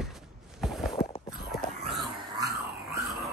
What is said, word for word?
(no speech)